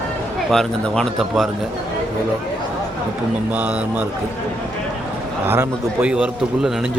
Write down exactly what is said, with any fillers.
பாருங்கள், இந்த வானத்தை பாருங்கள், எவ்வளோ வெப்பமாக இருக்குது. ஆரம்புக்கு போய் வரத்துக்குள்ளே நனைஞ்சு